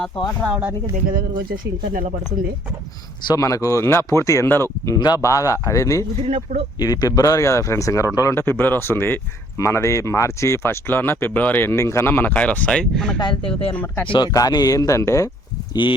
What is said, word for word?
ఆ తోట రావడానికి దగ్గర దగ్గరకు వచ్చేసి ఇంకా నిలబడుతుంది. సో మనకు ఇంకా పూర్తి ఎండలు ఇంకా బాగా అదేంది కుదిరినప్పుడు, ఇది ఫిబ్రవరి కదా ఫ్రెండ్స్, ఇంకా రెండు రోజులు ఉంటే ఫిబ్రవరి వస్తుంది. మనది మార్చి ఫస్ట్లో అన్న ఫిబ్రవరి ఎండింగ్ కన్నా మన కాయలు వస్తాయి, మన కాయలు తెగుతాయి అనమాట. సో కానీ ఏంటంటే ఈ